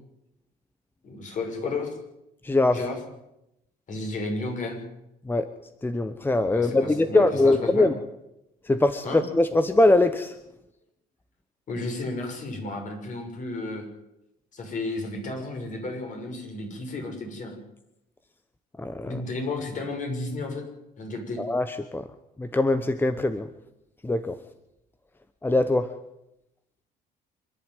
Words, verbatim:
C'est quoi l'autre? Girafe. Vas-y, je dirais lion quand même. Ouais, c'était lion, frère. Ouais, Euh, c'est pas, c'est Madagascar, pas, euh, c'est quand pas même. mal. C'est le par- Hein? personnage principal, Alex. Oui, je sais, mais merci, je me rappelle plus non plus. euh, Ça fait, ça fait quinze ans que je les ai pas vus, même si je les kiffais quand j'étais petit, hein. Ah, là Mais là. DreamWorks, c'est tellement mieux que Disney en fait. Je viens de capter. Ah, je sais pas. Mais quand même, c'est quand même très bien. Je suis d'accord. Allez, à toi.